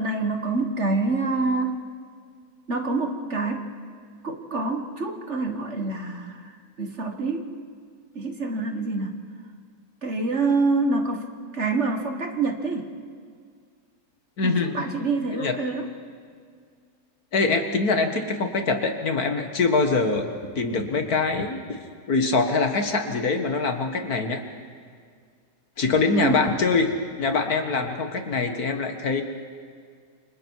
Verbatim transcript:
này nó có một cái nó có một cái cũng có một chút có thể gọi là result-ive. Để chị xem nó là cái gì nào. Cái nó có cái mà phong cách Nhật ấy. Bạn chị đi thấy ok lắm. Ê, em tính ra em thích cái phong cách Nhật đấy, nhưng mà em chưa bao giờ tìm được mấy cái resort hay là khách sạn gì đấy mà nó làm phong cách này nhé. Chỉ có đến nhà bạn chơi, nhà bạn em làm phong cách này thì em lại thấy